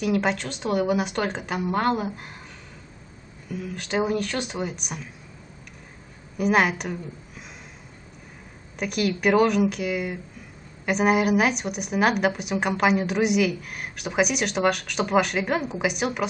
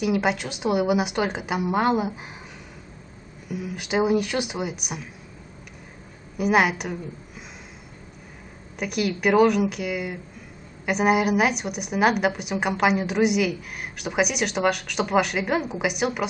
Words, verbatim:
и не почувствовал, его настолько там мало, что его не чувствуется. Не знаю, это такие пироженки. Это, наверное, знаете, вот если надо, допустим, компанию друзей, чтобы хотите, чтобы ваш, чтобы ваш ребенок угостил просто